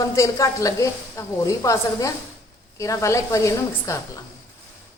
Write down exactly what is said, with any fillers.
ਤੇਲ ਘੱਟ ਲੱਗੇ ਤਾਂ ਹੋਰ ਵੀ ਪਾ ਸਕਦੇ ਆ। ਕਿਰਾਂ ਪਹਿਲਾਂ ਇੱਕ ਵਾਰੀ ਇਹਨੂੰ ਮਿਕਸ ਕਰ ਲਾਂਗੇ।